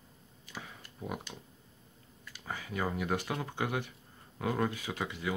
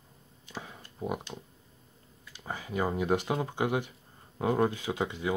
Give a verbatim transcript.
Вот. Я вам не достану показать, но вроде все так сделано.